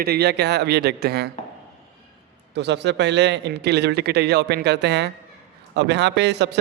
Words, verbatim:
Criteria क्या है अब ये देखते हैं। तो सबसे पहले इनकी एलिजिबिलिटी क्राइटेरिया ओपन करते हैं। अब यहाँ पे सबसे